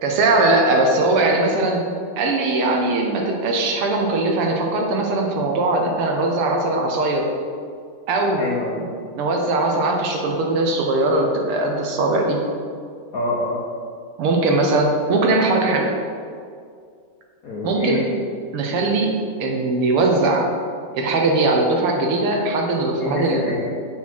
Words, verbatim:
كسعر لا، بس هو يعني مثلا قال لي يعني ما تبقاش حاجه مكلفه. يعني فكرت مثلا في موضوع ان احنا نوزع مثلا عصاير، او ايوه. نوزع مثلا، عارف الشوكولاتات اللي هي الصغيره اللي بتبقى قد الصابع دي؟ اه اه. ممكن مثلا ممكن نعمل حركه حلوه. أمم، ممكن ايه؟ نخلي اللي يوزع الحاجه دي على الدفعه الجديده حد من الدفعات مين ال... هديه؟